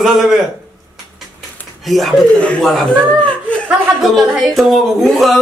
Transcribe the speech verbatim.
هي حبة ابو العب هل حبة هي